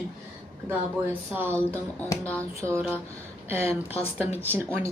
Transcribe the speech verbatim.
Gıda boyası aldım. Ondan sonra e, pastam için on iki